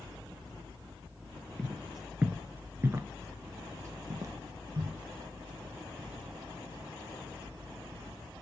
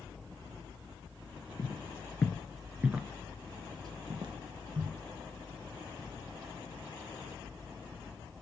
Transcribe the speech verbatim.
(no speech)